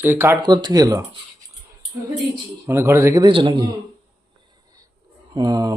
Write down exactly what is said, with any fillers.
এই কাঠ কোথা থেকে এলো? মানে ঘরে রেখে দিয়েছো নাকি?